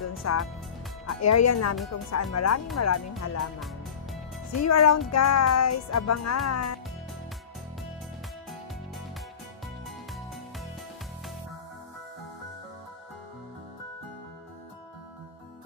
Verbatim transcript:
dun sa uh, area namin kung saan maraming maraming halaman. See you around guys! Abangan!